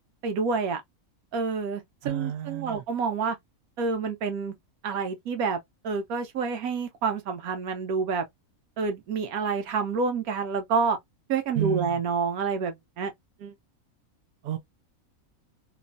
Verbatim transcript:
ไปด้วยอะ เออ ซอึ่ง ซึ่งเราา ก็มองว่า เออ มันเป็นอะไรที่แบบ เออ ก็ช่วยให้ความสัมพันธ์มันดูแบบ เออ มีอะไรทำร่วมกัน แล้วก็ช่วยกันอืดูแลม น้อง อะไรแบบเนี้ย อืม โอ้